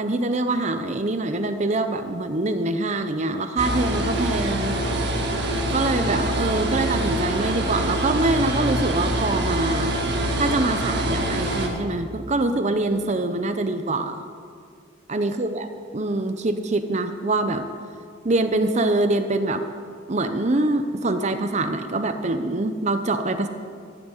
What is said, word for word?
นที่จะเลือกมหาลัยนี่หน่อยก็ดันไปเลือกแบบเหมือนหนึ่งในห้าอะไรเงี้ยแล้วค่าเทอมมันก็แพงก็เลยแบบเออก็เลยตัดสินใจไม่ดีกว่าแล้วก็ไม่แล้วก็รู้สึกว่าพอมาถ้าจะมาสายอย่างไอทีใช่ไหมก็รู้สึกว่าเรียนเซอร์มันน่าจะดีกว่าอันนี้คือแบบอืมคิดคิดนะว่าแบบเรียนเป็นเซอร์เรียนเป็นแบบเหมือนสนใจภาษาไหนก็แบบเป็นเราเจาะไปภาษา